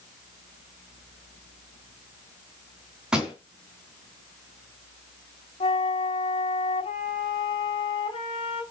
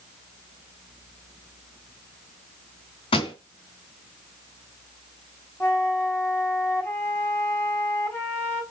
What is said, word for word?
(no speech)